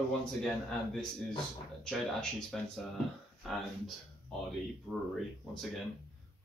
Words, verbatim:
Once again, and this is Jade, Ashley, Spencer and R D Brewery once again.